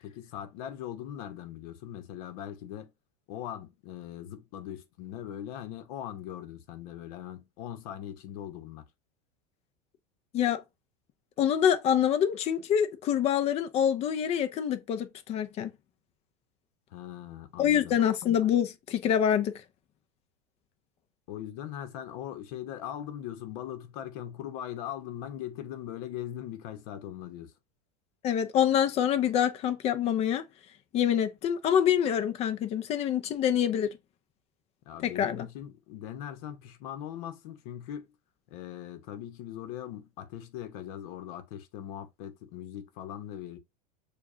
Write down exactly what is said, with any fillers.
Peki saatlerce olduğunu nereden biliyorsun? Mesela belki de o an e, zıpladı üstünde böyle hani o an gördün sen de böyle hemen on saniye içinde oldu bunlar. Ya onu da anlamadım çünkü kurbağaların olduğu yere yakındık balık tutarken. Ha, O yüzden anladım. aslında bu fikre vardık. O yüzden ha sen o şeyde aldım diyorsun balığı tutarken kurbağayı da aldım ben getirdim böyle gezdim birkaç saat onunla diyorsun. Evet, ondan sonra bir daha kamp yapmamaya yemin ettim. Ama bilmiyorum kankacığım. Senin için deneyebilirim Ya benim tekrardan. için denersen pişman olmazsın çünkü e, tabii ki biz oraya ateş de yakacağız. Orada ateşte muhabbet, müzik falan da verir.